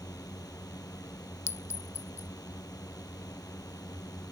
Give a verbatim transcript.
(no speech)